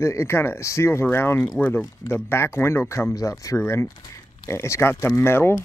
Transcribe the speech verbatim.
it kind of seals around where the, the back window comes up through. And it's got the metal